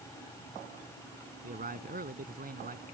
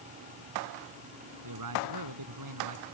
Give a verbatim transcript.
We arrived early because Lena liked